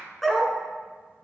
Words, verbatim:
(no speech)